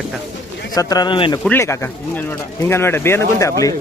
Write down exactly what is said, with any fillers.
सतरा नव्याण्णव. कुठले काका? हिंगणवेडा. हिंगणवेडा. बियाणं कोणते आपली?